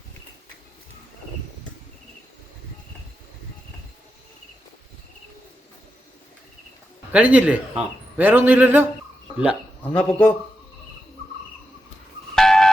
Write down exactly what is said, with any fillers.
കഴിഞ്ഞില്ലേ? ആ, വേറെ ഒന്നുമില്ലല്ലോ. ഇല്ല, എന്നാ പൊക്കോ.